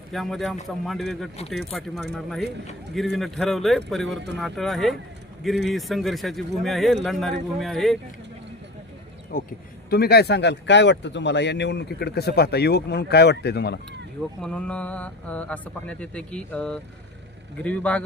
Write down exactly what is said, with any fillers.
त्यामध्ये आमचा मांडवे गट कुठेही पाठी मागणार नाही। गिरवीनं ठरवलंय परिवर्तन अटळ आहे। गिरवी ही संघर्षाची भूमी आहे, लढणारी भूमी आहे। ओके, तुम्ही काय सांगाल? काय वाटतं तुम्हाला या निवडणुकीकडे कसं पाहता? युवक म्हणून काय वाटतंय तुम्हाला? युवक म्हणून असं पाहण्यात येते की गिरवी भाग